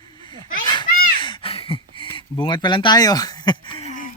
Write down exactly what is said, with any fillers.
Bungad pa lang tayo.